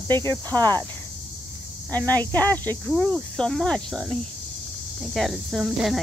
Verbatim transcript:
bigger pot. Oh my gosh, it grew so much. Let me, I got it zoomed in.